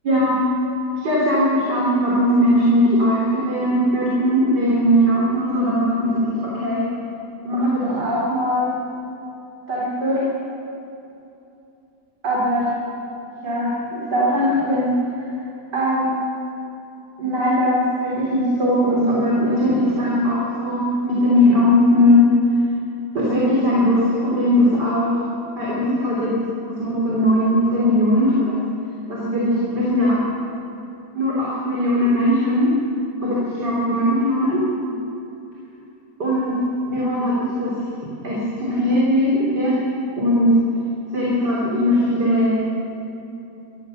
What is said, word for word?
Ja, ich habe sehr gut verstanden, warum Menschen nicht teilnehmen möchten wegen Migranten, sondern dachten sich, okay, machen wir doch auch mal dafür. Aber ja, ist auch ein Problem. Ähm, nein, das sehe ich nicht so. Und, aber natürlich ist halt auch so mit den Migranten, das ist wirklich ein großes Problem, dass auch bei uns ist halt jetzt das Motto neunte Millionenschritt, dass wir nicht, wir sind ja nur acht Millionen Menschen oder ich glaube neun Millionen. Und wir wollen halt nicht, dass es zu viel wir- wird. Und deswegen sagen immer viele